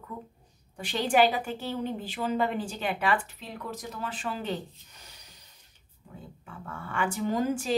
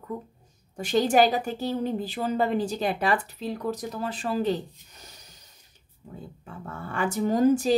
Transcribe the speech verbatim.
খুব, তো সেই জায়গা থেকেই উনি ভীষণভাবে নিজেকে অ্যাটাচড ফিল করছে তোমার সঙ্গে। বাবা আজ মন চেয়ে